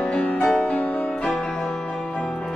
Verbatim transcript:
(no speech)